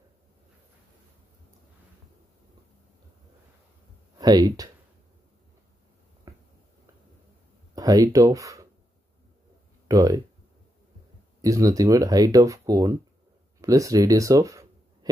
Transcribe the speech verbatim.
height height of toy is nothing but height of cone plus radius of